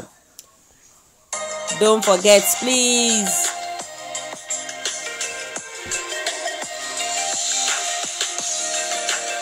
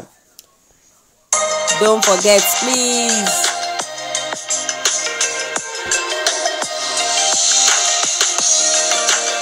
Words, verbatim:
Don't forget, please.